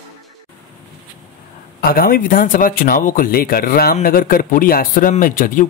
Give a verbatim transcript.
आगामी विधानसभा चुनावों को लेकर रामनगर कर्पूरी आश्रम में जदयू